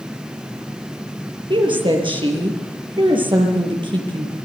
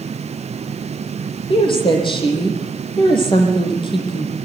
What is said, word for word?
"Here," said she, "here is something to keep you